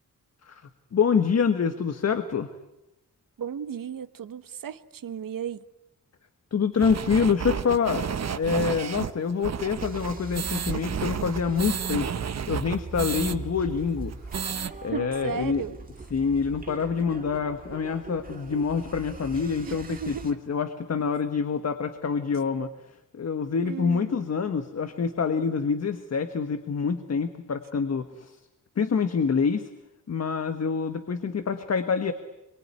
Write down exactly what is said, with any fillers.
Bom dia, Andrés, tudo certo? Bom dia, tudo certinho. E aí? Tudo tranquilo. Deixa eu te falar. é, Nossa, eu voltei a fazer uma coisa recentemente que eu não fazia há muito tempo. Eu reinstalei o Duolingo. É, ele, Sério? sim, ele não parava de mandar ameaça de morte para minha família, então eu pensei, putz, eu acho que tá na hora de voltar a praticar o idioma. Eu usei ele por Uhum. muitos anos, eu acho que eu instalei ele em dois mil e dezessete, eu usei por muito tempo, praticando principalmente inglês, mas eu depois tentei praticar italiano.